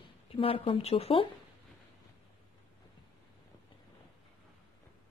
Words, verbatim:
كما راكم تشوفوا